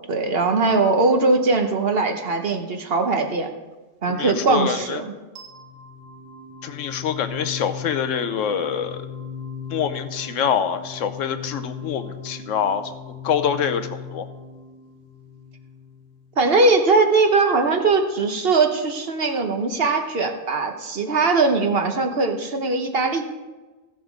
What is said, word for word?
对，然后它有欧洲建筑和奶茶店以及潮牌店，反正可以逛吃。这么一说，感觉小费的这个莫名其妙啊，小费的制度莫名其妙啊，高到这个程度。反正你在那边好像就只适合去吃那个龙虾卷吧，其他的你晚上可以吃那个意大利。